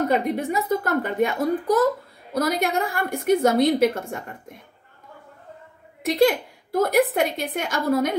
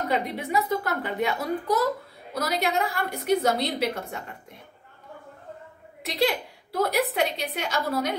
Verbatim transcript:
कर दी, बिजनेस तो कम कर दिया, उनको उन्होंने क्या करा, हम इसकी जमीन पे कब्जा करते हैं। ठीक है, तो इस तरीके से अब उन्होंने